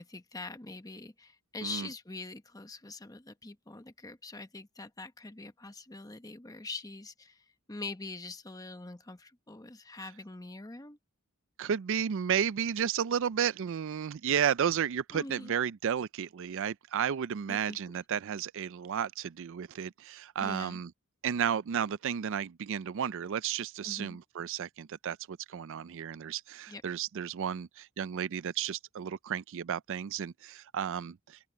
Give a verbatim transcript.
I think that maybe and Mm, she's really close with some of the people in the group, so I think that that could be a possibility where she's maybe just a little uncomfortable with having me around. could be maybe just a little bit. Mm, yeah, those are you're putting it Yeah. very delicately. I I would imagine that that has a lot to do with it. Yeah. Um, and now now the thing that I begin to wonder. Let's just Mhm. assume for a second that that's what's going on here. And there's Yep. there's there's one young lady that's just a little cranky about things, and um,